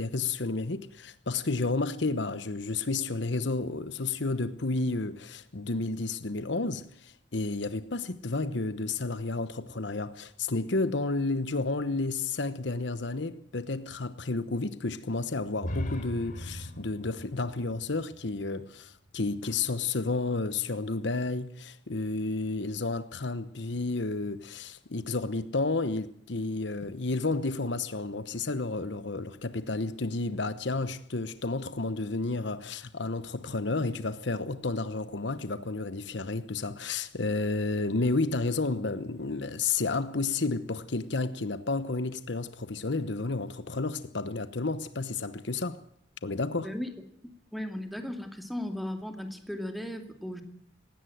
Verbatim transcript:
les réseaux sociaux numériques parce que j'ai remarqué, bah, je, je suis sur les réseaux sociaux depuis euh, deux mille dix deux mille onze et il n'y avait pas cette vague de salariat, entrepreneuriat. Ce n'est que dans les- durant les cinq dernières années, peut-être après le Covid, que je commençais à voir beaucoup de, de- d'influ- d'influenceurs qui, euh, qui, qui sont souvent euh, sur Dubaï. Euh, ils ont un train de vie euh, exorbitant et, et, euh, et ils vendent des formations. Donc, c'est ça leur, leur, leur capital. Ils te disent, bah, tiens, je te, je te montre comment devenir un entrepreneur et tu vas faire autant d'argent que moi, tu vas conduire des Ferrari, tout ça. Euh, mais oui, tu as raison, ben, c'est impossible pour quelqu'un qui n'a pas encore une expérience professionnelle de devenir entrepreneur. Ce n'est pas donné à tout le monde, c'est pas si simple que ça. On est d'accord? Ben oui, ouais, on est d'accord. J'ai l'impression on va vendre un petit peu le rêve aux gens